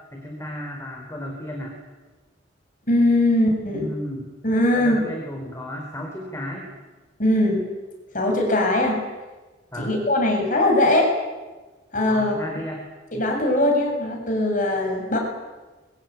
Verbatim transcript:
Để chúng ta vào câu đầu tiên nào. Ừ. Ừ. Ừ. Câu đầu tiên gồm có sáu chữ cái. Ừ. sáu chữ cái à? À. Chị nghĩ câu này khá là dễ. Ờ, chị đoán từ luôn nhé, đoán từ uh, bậc.